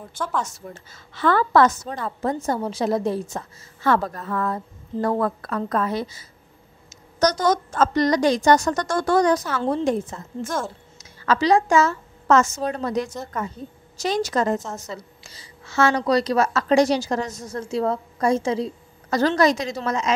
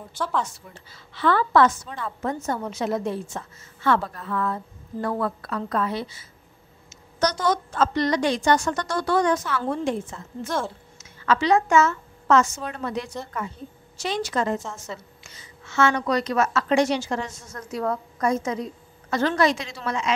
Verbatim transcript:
अकाउंटचा password. हा password आपण समोरच्याला द्यायचा. हा बघा, हा नऊ अंक आहे, तर तो आपल्याला द्यायचा असेल तर तो तो सांगून द्यायचा. जर आपल्याला त्या पासवर्डमध्ये जर काही चेंज करायचा असेल, हा नको आहे किंवा आकडे चेंज करायचं असेल किंवा काहीतरी अजून काहीतरी तुम्हाला ॲड